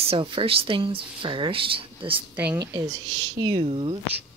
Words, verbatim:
So first things first, this thing is huge.